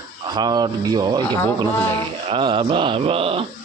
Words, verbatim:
હાટ ગયો હોય કે ભૂખ નથી લાગી. હા હા હા